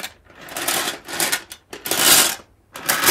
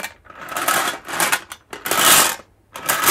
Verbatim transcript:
(no speech)